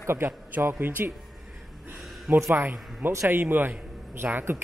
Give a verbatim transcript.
cập nhật cho quý anh chị một vài mẫu xe i mười giá cực